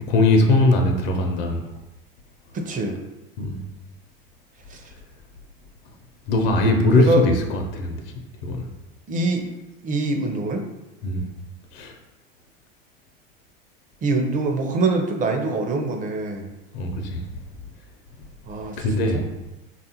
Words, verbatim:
공이 손 안에 들어간다는. 그치. 음. 너가 아예 모를 수도 있을 것 같아. 근데 이거는 이, 이 운동을? 음. 이 운동은 뭐 그러면은 좀 난이도가 어려운 거네. 어, 그치. 아, 근데 진짜?